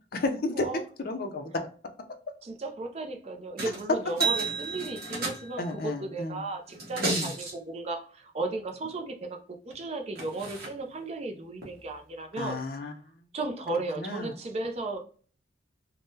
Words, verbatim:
근데 와. 그런 건가 보다. 진짜 그렇다니깐요. 이게 물론 영어를 쓸 일이 있긴 하지만 그것도 예예예. 내가 직장을 다니고 뭔가 어딘가 소속이 돼 갖고 꾸준하게 영어를 쓰는 환경에 놓이는 게 아니라면 아 좀 덜해요. 저는 그렇구나. 집에서